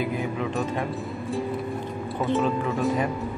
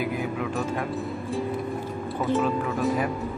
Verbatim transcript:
ये ब्लूटूथ है, खूबसूरत ब्लूटूथ है।